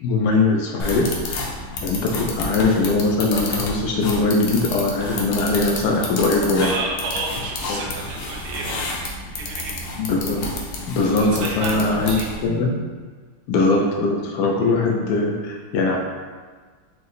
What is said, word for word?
مميز في حاجة، يعني أنت بتبقى عارف اللي هو مثلًا لو أنت عاوز تشتري موبايل جديد، آه أنا عارف إن أنا آجي مثلًا آخد رأي بابايا. آآ آه مش بتستنى دلوقتي إيه ال جِبت إيه بالضبط، بالضبط فأنا عايش كده بالضبط، بالضبط، فهو كل واحد يعني